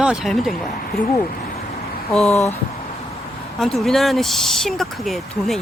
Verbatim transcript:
잘못된 거야. 그리고 어 아무튼 우리나라는 심각하게 돈에